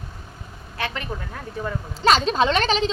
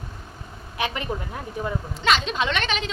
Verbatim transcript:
একবারই করবেন, হ্যাঁ দ্বিতীয়বার করবেন না। যদি ভালো লাগে তাহলে